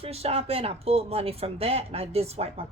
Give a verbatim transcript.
thrift shopping. I pulled money from that, and I did swipe my